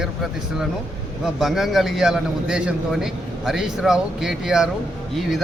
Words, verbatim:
పేరు ప్రతిష్టలను భంగం కలిగించాలనే ఉద్దేశంతో హరీష్ రావు కేటీఆర్ ఈ విధంగా